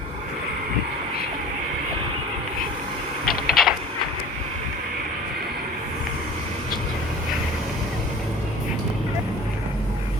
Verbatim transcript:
(no speech)